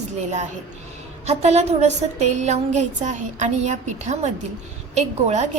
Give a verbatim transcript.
शिजलेला आहे. हाताला थोडंसं तेल लावून घ्यायचं आहे आणि या पिठामधील एक गोळा घ्या